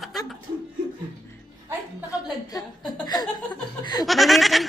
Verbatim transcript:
Ay, naka-vlog ka?